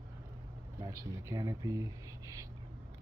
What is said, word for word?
Matching the canopy.